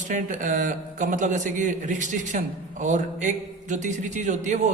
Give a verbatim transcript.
constant का मतलब जैसे कि रिस्ट्रिक्शन, और एक जो तीसरी चीज होती है वो